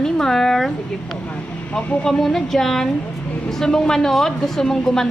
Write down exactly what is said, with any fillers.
Ni Mar. Sige po, ma'am. Maupo ka muna dyan. Okay. Gusto mong manood? Gusto mong gumanda?